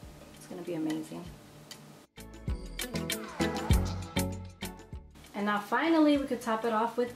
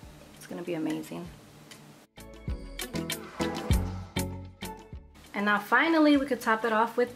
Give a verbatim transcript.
It's gonna be amazing. And now finally we could top it off with